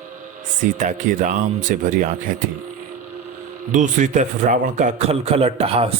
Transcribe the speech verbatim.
सीता की राम से भरी आंखें थी, दूसरी तरफ रावण का खलखल अट्टहास